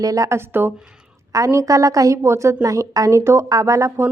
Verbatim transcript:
असतो. अनिकाला काही पोचत नाही आणि तो आबाला फोन